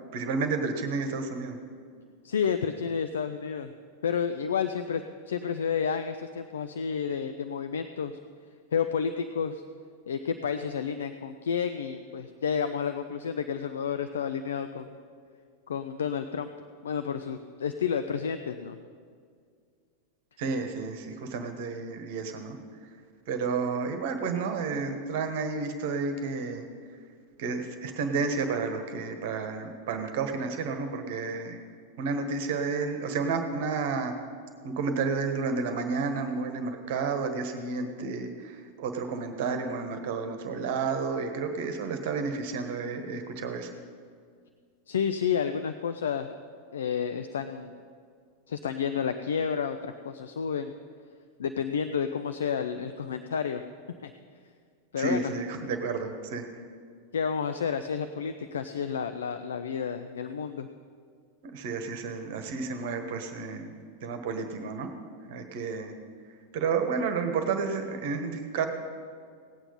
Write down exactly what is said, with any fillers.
Principalmente entre China y Estados Unidos. Sí, entre China y Estados Unidos. Pero igual siempre, siempre se ve ya en estos tiempos así de, de movimientos geopolíticos, eh, qué países se alinean con quién, y pues ya llegamos a la conclusión de que El Salvador estaba alineado con, con Donald Trump, bueno, por su estilo de presidente, ¿no? Sí, sí, sí, justamente vi eso, ¿no? Pero igual, pues, ¿no? Eh, Trump ahí visto de que, que es, es tendencia para, los que, para, para el mercado financiero, ¿no? Porque una noticia de él, o sea, una, una, un comentario de él durante la mañana mueve el mercado, al día siguiente otro comentario mueve el mercado del otro lado, y creo que eso lo está beneficiando, he, he escuchado eso. Sí, sí, algunas cosas eh, están, se están yendo a la quiebra, otras cosas suben, dependiendo de cómo sea el, el comentario. Pero sí, bueno, sí, de acuerdo, sí. ¿Qué vamos a hacer? Así es la política, así es la, la, la vida del mundo. Sí, así, es el, así se mueve pues el tema político, ¿no? Hay que... Pero bueno, lo importante es en este caso